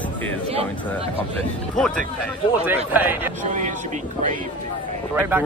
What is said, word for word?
is going to accomplish. Poor dick pain. Poor dick pain. Surely it should be grave dick pain.